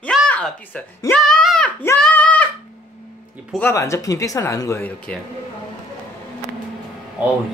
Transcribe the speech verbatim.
야! 삑살. 야! 야! 이 보갑 안 잡히면 삑살 나는 거예요, 이렇게. 어우.